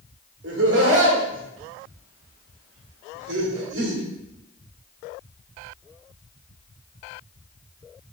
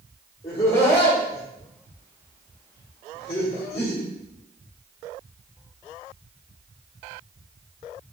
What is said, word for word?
(no speech)